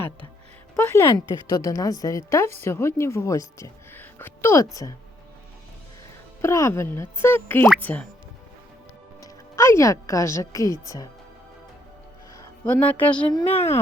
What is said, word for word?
Погляньте, хто до нас завітав сьогодні в гості. Хто це? Правильно, це киця. А як каже киця? Вона каже мяу.